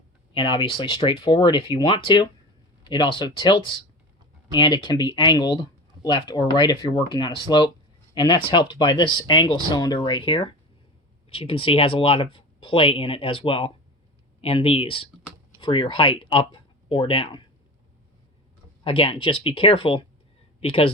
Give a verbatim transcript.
and obviously straight forward if you want to. It also tilts, and it can be angled left or right if you're working on a slope, and that's helped by this angle cylinder right here, which you can see has a lot of play in it as well, and these for your height up or down. Again, just be careful, because